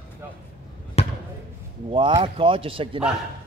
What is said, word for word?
Quá khó cho Sajina.